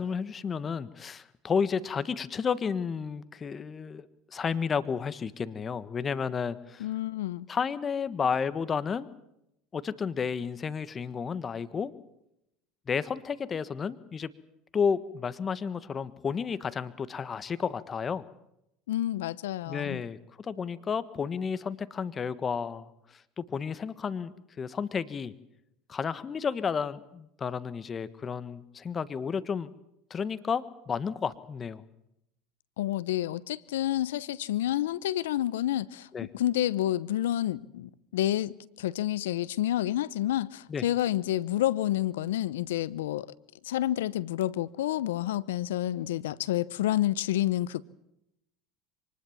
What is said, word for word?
말씀을 해 주시면은 더 이제 자기 주체적인 그 삶이라고 할 수 있겠네요. 왜냐면은 음. 타인의 말보다는 어쨌든 내 인생의 주인공은 나이고 내 선택에 대해서는 이제 또 말씀하시는 것처럼 본인이 가장 또 잘 아실 것 같아요. 음 맞아요. 네. 그러다 보니까 본인이 선택한 결과 또 본인이 생각한 그 선택이 가장 합리적이라는 다라는 이제 그런 생각이 오히려 좀 들으니까 맞는 것 같네요. 어 네. 어쨌든 사실 중요한 선택이라는 거는 네. 근데 뭐 물론 내 결정이 되게 중요하긴 하지만 네. 제가 인제 물어보는 거는 인제 뭐 사람들한테 물어보고 뭐 하면서 인제 나 저의 불안을 줄이는 그